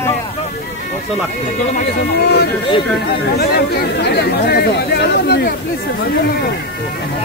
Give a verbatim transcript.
असं लागतं